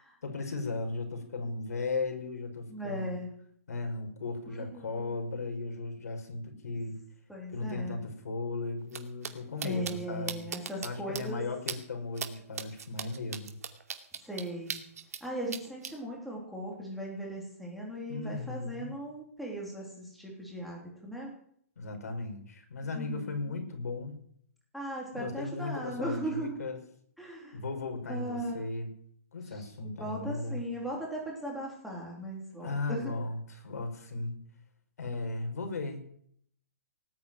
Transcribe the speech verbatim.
Tô precisando, já tô ficando velho, já tô ficando, É, né, o corpo já uhum, cobra e eu já já sinto que, que eu pois não tenho tanto é. fôlego, eu tô com medo, sabe? É, essas Eu acho que a minha maior coisas, questão hoje de parar de fumar é medo. sei. Ai, a gente sente muito no corpo, a gente vai envelhecendo e vai fazendo Uhum, um peso esse tipo de hábito, né? exatamente. Mas, amiga, foi Uhum. muito bom. Ah, espero ter Gostei muito das ajudado. suas dicas. Vou voltar em Ah, você com esse assunto volta ainda. sim, volta até para desabafar, mas volta. Ah, volto, volto sim. É, vou ver.